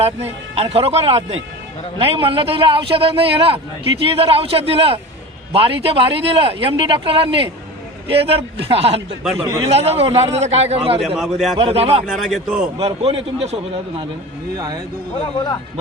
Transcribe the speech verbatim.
राहत नाही आणि खरोखर राहत नाही. नाही म्हणलं तर तिला औषधच नाही आहे ना. किती जर औषध दिलं भारीचे भारी दिलं एम डी डॉक्टरांनी ते जर इलाजच होणार नाही तर काय करणार. बरं घेतो. बरं कोण आहे तुमच्या सोबत अजून आले? मी आहे.